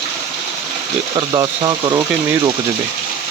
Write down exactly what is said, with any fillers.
ਤੇ ਅਰਦਾਸਾਂ ਕਰੋ ਕਿ ਮੀਂਹ ਰੁਕ ਜਾਵੇ।